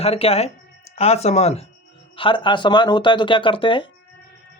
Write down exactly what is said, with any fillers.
हर क्या है? असमान। हर असमान होता है तो क्या करते हैं?